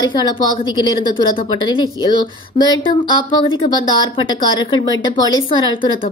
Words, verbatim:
அருகான பகுதியில் இருந்து துரத்தப்பட்ட நிலையில் மீண்டும் அப்பகுதிக்கு வந்த ஆர்ப்பாட்டக்காரர்கள் மீண்டும் போலீசாரால் துரத்தப்பட்டனர்.